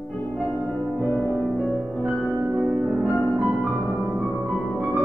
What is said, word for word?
(no speech)